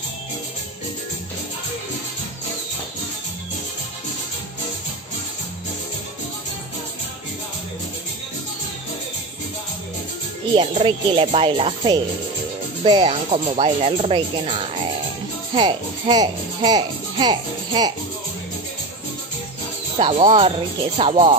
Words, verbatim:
Y el Ricky le baila así. Vean cómo baila el Ricky Night. Hey, hey, hey, hey, hey. Sabor, Ricky, sabor.